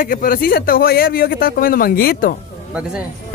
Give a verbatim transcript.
Pero sí se te dejó ayer, vio que estaba comiendo manguito. ¿Para qué sé?